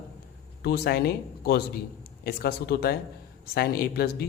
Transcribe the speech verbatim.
to sign A cos B, इसका सूत्र होता है साइन ए प्लस बी